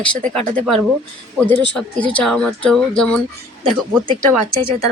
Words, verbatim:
একসাথে কাটাতে পারবো। ওদেরও সব কিছু চাওয়া মাত্র যেমন দেখো প্রত্যেকটা বাচ্চাই চায় তার